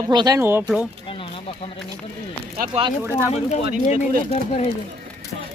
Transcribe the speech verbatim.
overflow થાય ને overflow નાના બખમરે નહીં પડતી આ પાસ ઓડે આ બધું પાણી જતું રહે ઘર પર હે